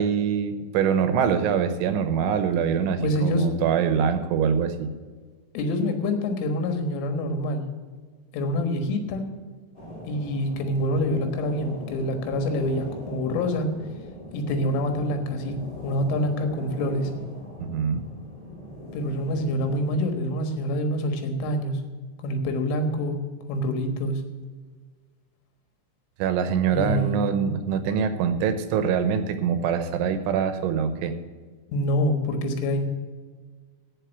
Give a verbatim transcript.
y- pero normal, o sea, vestida normal, o la vieron así Pues como ellos, toda de blanco o algo así. ellos me cuentan que era una señora normal, era una viejita y que ninguno le vio la cara bien, que la cara se le veía como borrosa y tenía una bata blanca, sí, una bata blanca con flores, Ujú. pero era una señora muy mayor, era una señora de unos ochenta años, con el pelo blanco, con rulitos. O sea, la señora Eh, no, no tenía contexto realmente como para estar ahí parada sola, ¿o qué? no, porque es que hay